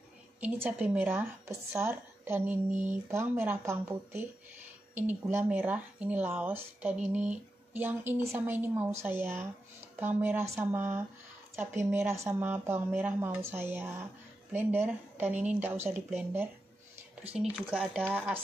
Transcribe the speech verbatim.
Ini cabai merah besar, dan ini bawang merah, bawang putih, ini gula merah, ini laos, dan ini yang ini sama ini mau saya bawang merah sama cabai merah sama bawang merah mau saya blender, dan ini tidak usah di blender. Terus ini juga ada